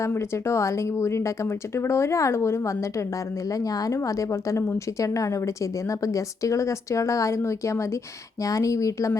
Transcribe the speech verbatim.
വിളിച്ചിട്ടോ അല്ലെങ്കിൽ പൂരി ഉണ്ടാക്കാൻ വിളിച്ചിട്ടോ ഇവിടെ ഒരാൾ പോലും വന്നിട്ടുണ്ടായിരുന്നില്ല. ഞാനും അതേപോലെ തന്നെ മുൻഷിച്ചേട്ടനാണ് ഇവിടെ ചെയ്തിരുന്നത്. അപ്പോൾ ഗസ്റ്റുകൾ ഗസ്റ്റുകളുടെ കാര്യം നോക്കിയാൽ മതി. ഞാൻ ഈ വീട്ടിലെ